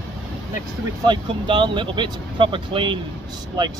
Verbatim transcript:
Next to it, I come down a little bit, it's proper clean, like